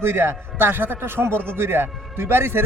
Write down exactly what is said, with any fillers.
কইরা তার সাথে একটা সম্পর্ক কইরা তুই বাড়ি ছেড়ে